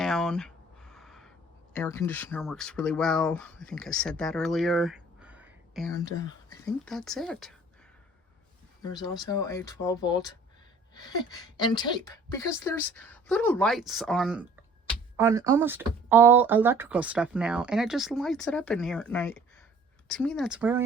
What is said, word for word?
down. Air conditioner works really well. I think I said that earlier. And uh, I think that's it. There's also a twelve volt and tape, because there's little lights on on almost all electrical stuff now, and it just lights it up in here at night. To me, that's very